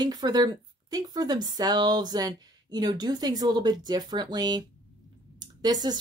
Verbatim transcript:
think for their, think for themselves and, you know, do things a little bit differently. This is